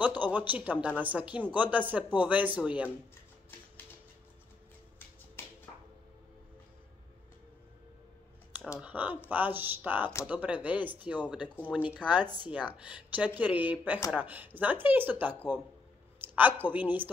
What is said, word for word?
God ovo čitam danas, sa kim god da se povezujem. Aha, pa šta, pa dobre vesti ovdje, komunikacija, četiri pehara. Znate isto tako, ako vi niste